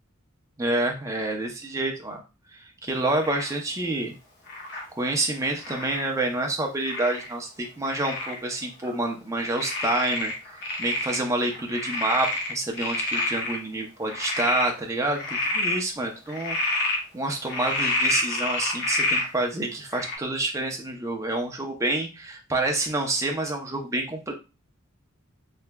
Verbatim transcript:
É, é desse jeito, mano. Que LoL é bastante conhecimento também, né, velho? Não é só habilidade, não. Você tem que manjar um pouco assim, pô, man- manjar os timers, meio que fazer uma leitura de mapa pra saber onde que o jungle inimigo pode estar, tá ligado? Tem tudo isso, mano. Tudo um, umas tomadas de decisão assim que você tem que fazer que faz toda a diferença no jogo. É um jogo bem. Parece não ser, mas é um jogo bem complexo.